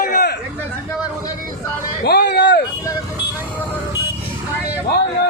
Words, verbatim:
எங்கள் சின்னவர் உதயநிதி ஸ்டாலின்